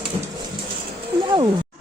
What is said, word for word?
Hello.